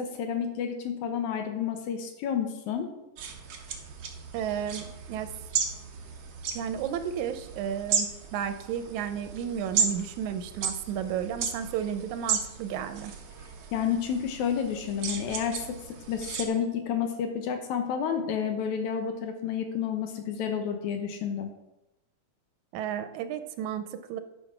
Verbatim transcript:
Seramikler için falan ayrı bir masa istiyor musun? Ee, yani, yani olabilir ee, belki, yani bilmiyorum, hani düşünmemiştim aslında böyle, ama sen söyleyince de mantıklı geldi. Yani çünkü şöyle düşündüm, hani eğer sık sık mesela seramik yıkaması yapacaksan falan e, böyle lavabo tarafına yakın olması güzel olur diye düşündüm. Ee, evet, mantıklı.